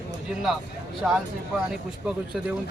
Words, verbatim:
गुरुजींना शाल श्रीफळ आणि पुष्पगुच्छ देऊन